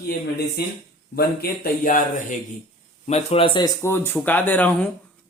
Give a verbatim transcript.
ये मेडिसिन बन के तैयार रहेगी। मैं थोड़ा सा इसको झुका दे रहा हूं